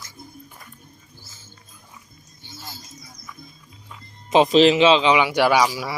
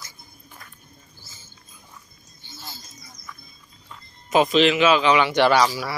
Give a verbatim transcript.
พอฟื้นก็กำลังจะรำนะ